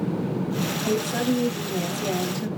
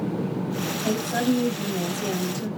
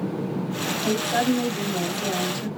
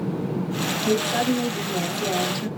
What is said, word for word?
and suddenly began to